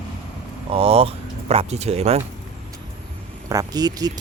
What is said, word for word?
อ๋อปรับเฉยๆมั้งปรับกีดกีด